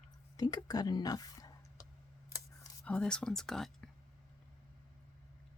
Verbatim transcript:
I think I've got enough. Oh, this one's got